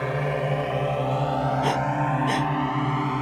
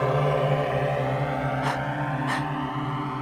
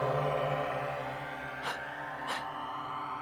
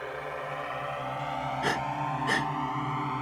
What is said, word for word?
(no speech)